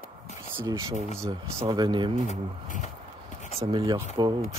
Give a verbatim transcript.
si les choses s'enveniment ou s'améliorent pas ou